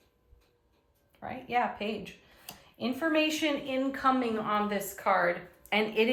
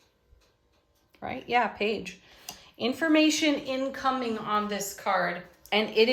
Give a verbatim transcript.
right? Yeah, page. Information incoming on this card, and it